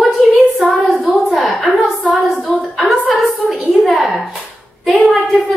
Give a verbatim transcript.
What do you mean Sada's daughter? I'm not Sada's daughter. I'm not Sada's son either. They like different